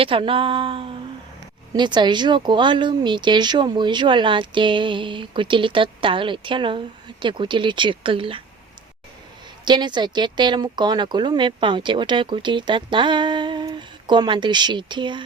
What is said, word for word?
thằng nó nên chạy rùa của ở lưng mi chạy rùa mũi rùa là chạy của chị li tớ tớ lại theo nó chạy của chị li chửi cười là chạy nên chạy chạy tê là một con là của lúc mẹ bảo chạy qua đây của chị tớ tớ qua màn từ xì thia